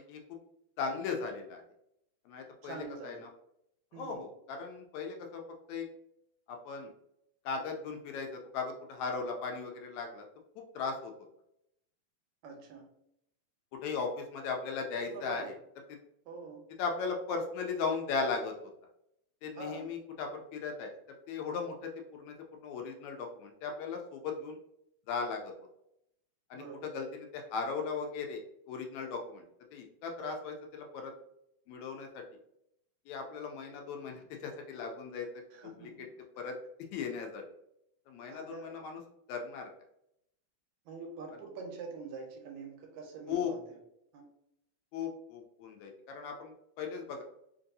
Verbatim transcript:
हे खूप चांगले झालेलं आहे. नाहीतर पहिले छान कसं आहे झालं. ना, हो, हं. हो. कारण पहिले कसं फक्त एक आपण कागद घेऊन फिरायचं. तो कागद कुठे हरवला, पाणी वगैरे लागलं, तर खूप त्रास होत होता. अच्छा. कुठेही ऑफिसमध्ये आपल्याला द्यायचं बरोबर. आहे, तर ति हो. तिथं आपल्याला पर्सनली जाऊन द्यावं लागत होतं. ते हां. नेहमी कुठं आपण फिरत आहे, तर ते एवढं मोठं ते पूर्णचं पूर्ण ओरिजिनल डॉक्युमेंट ते आपल्याला सोबत घेऊन जावं लागत होतं. आणि कुठं बरोबर. गलतीने ते हरवलं वगैरे ओरिजिनल डॉक्युमेंट, तर ते इतका त्रास व्हायचा त्याला परत मिळवण्यासाठी, की आपल्याला महिना दोन महिने त्याच्यासाठी लागून जायचं डुप्लिकेट ते परत येण्यासाठी. तर महिना दोन आता महिना माणूस करणार काय? म्हणजे पण भरपूर पंचायत होऊन जायची का नेमकं कसं मिळवा खूप, ते? हां. खूप, खूप होऊन जायची. कारण आपण पहिलेच बघा